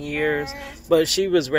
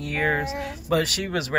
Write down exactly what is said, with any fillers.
years, but she was